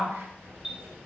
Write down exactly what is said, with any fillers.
(no speech)